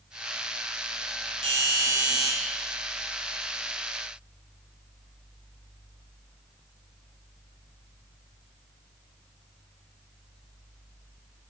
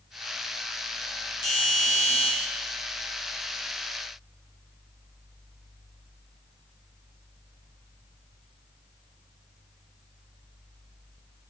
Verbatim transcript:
(no speech)